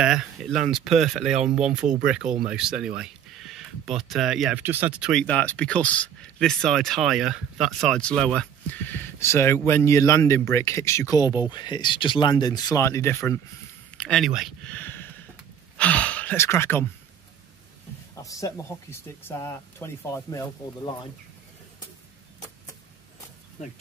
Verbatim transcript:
There, it lands perfectly on one full brick almost anyway. But uh, yeah, I've just had to tweak that. It's because this side's higher, that side's lower. So when your landing brick hits your corbel, it's just landing slightly different. Anyway, let's crack on. I've set my hockey sticks at twenty-five mil, or the line. No,